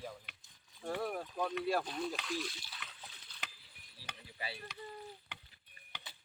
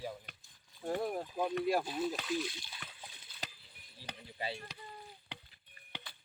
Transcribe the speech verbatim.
เดียวนี่เออก้อนเดียวผมมันจะปีนยินอยู่ไกล